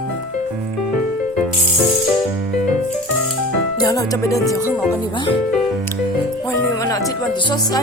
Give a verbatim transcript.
เดี๋ยวเราจะไปเดินเที่ยวข้างนอกกันดีป่ะวันนี้วันอาทิตย์วันที่สดใส